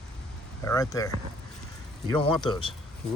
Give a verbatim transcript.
That right there. You don't want those.